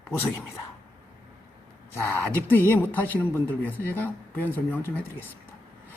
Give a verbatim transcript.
보석입니다. 자, 아직도 이해 못하시는 분들을 위해서 제가 부연 설명을 좀 해드리겠습니다.